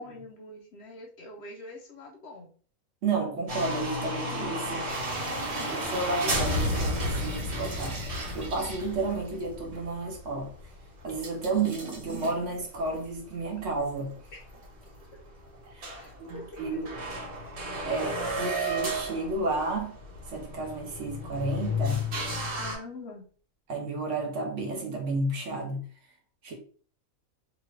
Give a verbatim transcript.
ônibus, né? Eu, eu vejo esse lado bom. Não, concordo, eu também que isso. Isso é o lado bom. Eu passo literalmente o dia todo na escola. Às vezes eu até brinco, porque eu moro na escola e visito minha casa. Porque é, eu chego lá, saio de casa às seis e quarenta, Caramba. aí meu horário tá bem assim, tá bem puxado. Che-